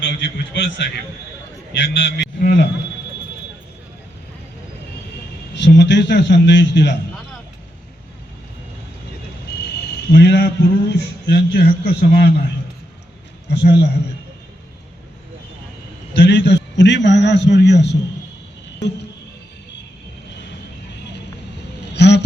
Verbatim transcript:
रावजी भुजबळ साहेब यांना मी समतेचा संदेश दिला. महिला पुरुष यांचे हक्क समान आहेत, असायला हवे. दलित कुणी मागासवर्गीय असो,